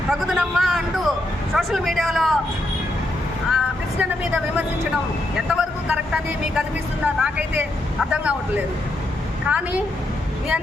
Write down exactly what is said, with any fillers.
తగ్గుతున్నమ్మా అంటూ సోషల్ మీడియాలో కృష్ణన్న మీద విమర్శించడం ఎంతవరకు కరెక్ట్ అని మీకు అనిపిస్తుందో నాకైతే అర్థం కావట్లేదు. కానీ